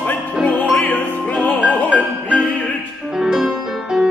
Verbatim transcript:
Ein treues Frauenbild